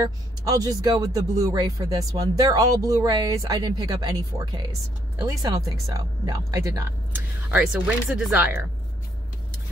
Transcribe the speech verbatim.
I'll just go with the Blu-ray for this one. They're all Blu-rays. I didn't pick up any four Ks. At least I don't think so. No, I did not. All right, so Wings of Desire.